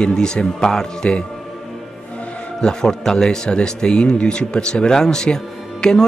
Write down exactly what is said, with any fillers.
Quien dice en parte la fortaleza de este indio y su perseverancia, que no